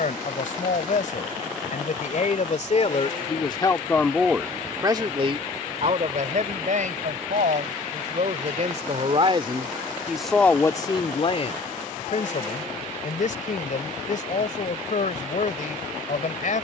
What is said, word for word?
of a small vessel, and with the aid of a sailor, he was helped on board. Presently, out of a heavy bank of fog which rose against the horizon, he saw what seemed land. Principally, in this kingdom, this also occurs worthy of an